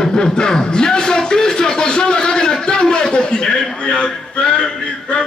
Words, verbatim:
Yesu Kristo kwa sababu kaka na tango yako.